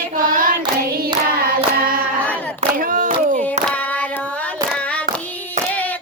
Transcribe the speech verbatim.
કનૈયા લાલ તહેવાર